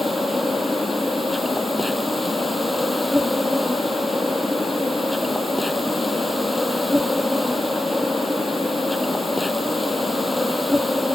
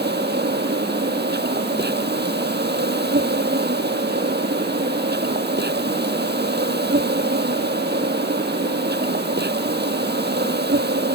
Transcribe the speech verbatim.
(no speech)